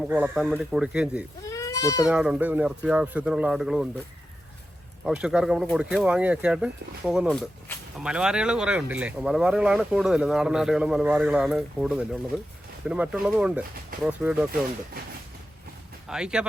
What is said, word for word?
നമുക്ക് വളർത്താൻ വേണ്ടി കൊടുക്കുകയും ചെയ്യും. മുട്ടനാടുണ്ട്, പിന്നെ ഇറച്ചി ആവശ്യത്തിനുള്ള ആടുകളും ഉണ്ട്. ആവശ്യക്കാർക്ക് നമ്മൾ കൊടുക്കുകയും വാങ്ങിയൊക്കെ ആയിട്ട് പോകുന്നുണ്ട്. മലബാറികൾ കുറേ ഉണ്ടല്ലേ? മലബാറികളാണ് കൂടുതൽ, നാടനാടുകളും മലബാറികളാണ് കൂടുതലുള്ളത്. പിന്നെ മറ്റുള്ളതും ഉണ്ട്, ക്രോസ് ബ്രീഡും ഒക്കെ ഉണ്ട്.